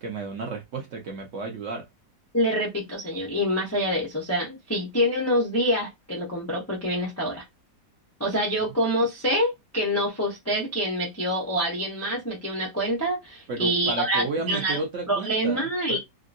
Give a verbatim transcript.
que me dé una respuesta, que me pueda ayudar. Le repito, señor, y más allá de eso, o sea, si tiene unos días que lo compró, ¿por qué viene hasta ahora? O sea, yo como sé que no fue usted quien metió o alguien más metió una cuenta Pero y ¿para qué ahora voy a tiene meter un otra cuenta? problema Pero, y